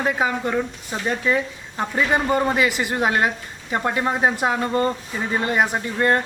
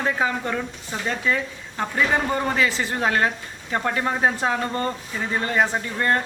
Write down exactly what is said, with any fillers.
मध्ये काम करून सध्या ते आफ्रिकन बोरमध्ये यशस्वी झालेले आहेत. त्या पाठीमागे त्यांचा अनुभव त्यांनी दिलेला, यासाठी वेळ